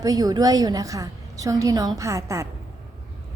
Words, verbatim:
ไปอยู่ด้วยอยู่นะคะช่วงที่น้องผ่าตัด